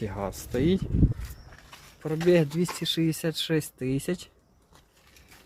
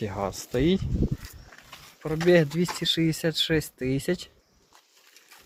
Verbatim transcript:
Газ стоїть. Пробіг двісті шістдесят шість тисяч.